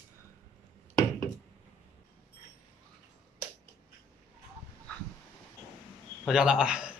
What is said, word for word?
到家了啊！